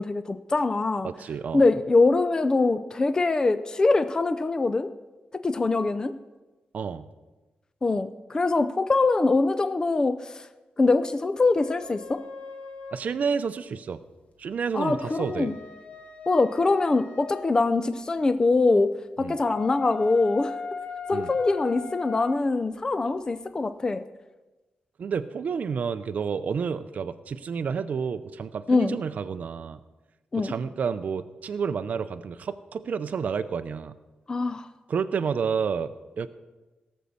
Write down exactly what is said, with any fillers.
되게 덥잖아. 맞지. 어. 근데 여름에도 되게 추위를 타는 편이거든? 특히 저녁에는. 어. 어, 그래서 폭염은 어느 정도, 근데 혹시 선풍기 쓸 수 있어? 아, 실내에서 쓸 수 있어. 실내에서는 뭐 아, 다 써도 돼. 그럼. 어, 그러면 어차피 난 집순이고, 밖에 잘 음. 안 나가고, 음. 선풍기만 있으면 나는 살아남을 수 있을 것 같아. 근데 폭염이면 이렇게 너 어느 그러니까 막 집순이라 해도 뭐 잠깐 편의점을 응, 가거나 뭐 응. 잠깐 뭐 친구를 만나러 가든가 커, 커피라도 사러 나갈 거 아니야. 아, 그럴 때마다 야,